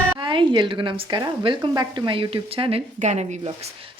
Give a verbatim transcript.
Hi ಎಲ್ರಿಗೂ ನಮಸ್ಕಾರ. Welcome back to my YouTube channel Ganavi vlogs.